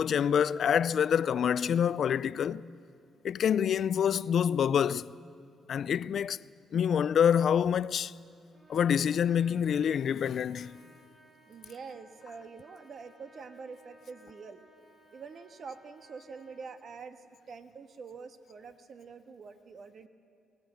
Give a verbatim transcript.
chambers adds, whether commercial or political, it can reinforce those bubbles, and it makes me wonder how much our decision making really independent. Yes, uh, you know, the echo chamber effect is real. Even in shopping, social media ads tend to show us products similar to what we already